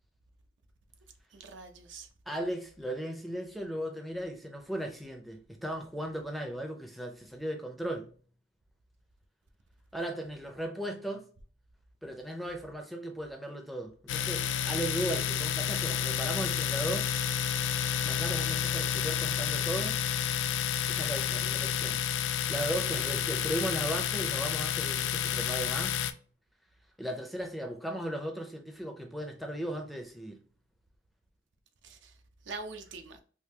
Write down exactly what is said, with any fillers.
Rayos. Alex lo lee en silencio, luego te mira y dice, no fue un accidente, estaban jugando con algo, algo que se, se salió de control. Ahora tenés los repuestos, pero tenés nueva información que puede cambiarlo todo. Entonces, Alex duda, que con acá, que nos preparamos el generador, mandamos un mensaje al exterior contando todo. Esa es la primera opción. La dos es destruimos la base y nos vamos a hacer que se prepare más. Y la tercera sería, buscamos a los otros científicos que pueden estar vivos antes de decidir. La última.